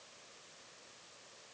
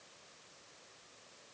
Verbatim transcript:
(no speech)